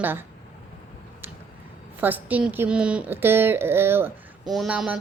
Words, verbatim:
ഫസ്റ്റിനിക്ക് മൂന്നാമത്തെ